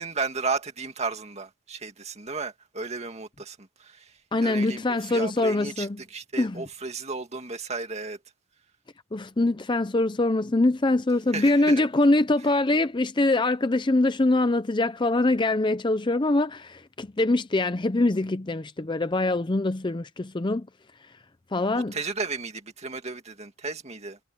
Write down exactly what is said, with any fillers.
ben de rahat edeyim tarzında şeydesin değil mi? Öyle bir moddasın. Ya da ne Aynen, bileyim lütfen of soru ya buraya niye sormasın. çıktık işte of rezil oldum vesaire evet. Uf, lütfen soru sormasın. Lütfen soru sor. Bir an önce konuyu toparlayıp işte arkadaşım da şunu anlatacak falana gelmeye çalışıyorum ama kitlemişti yani. Hepimizi kitlemişti böyle. Bayağı uzun da sürmüştü sunum Bu falan. tez ödevi miydi? Bitirme ödevi dedin. Tez miydi?